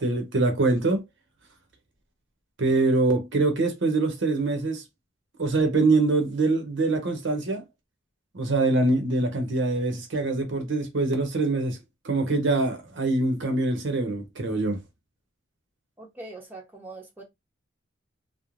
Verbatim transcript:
te, te la cuento, pero creo que después de los tres meses, o sea, dependiendo del- de la constancia, o sea, de la, ni- de la cantidad de veces que hagas deporte, después de los tres meses, como que ya hay un cambio en el cerebro, creo yo. Ok, o sea, como después